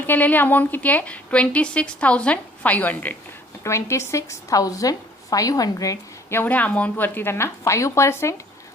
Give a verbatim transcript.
केलेली अमाऊंट किती आहे twenty six thousand five hundred twenty six thousand five hundred एवढ्या अमाऊंटवरती त्यांना फाईव्ह पर्सेंट